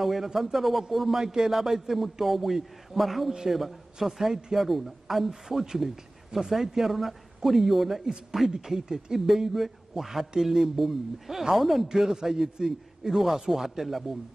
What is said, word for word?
wena tsantsana wa kolmakela ba itse motobwe mara ha o sheba society ya rona unfortunately society ya rona ko di yona is predicated e beilwe go hateleng bomme ha ona ntwe re sa yetseng e lo ga so hatella bomme